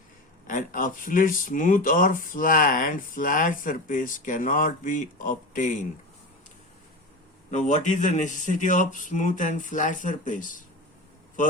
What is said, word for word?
An absolute smooth or flat, flat surface cannot be obtained. Now, what is the necessity of smooth and flat surface?